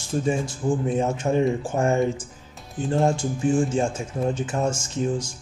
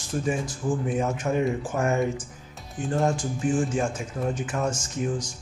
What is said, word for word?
students who may actually require it in order to build their technological skills